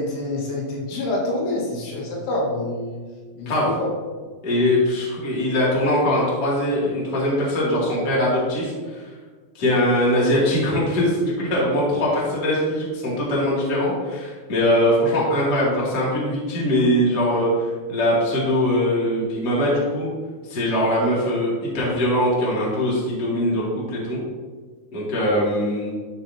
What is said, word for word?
été ça a été dur à tourner, c'est sûr et certain, mais il est trop Grave. fort. Et je crois qu'il a tourné encore un troisième, une troisième personne, genre son père adoptif, qui est un asiatique en plus. Du coup, il y a vraiment trois personnages qui sont totalement différents. Mais euh, franchement, incroyable. Genre, c'est un peu une victime et genre euh, la pseudo euh, Big Mama, du coup, c'est genre la meuf euh, hyper violente qui en impose, qui domine dans le couple et tout. Donc, euh,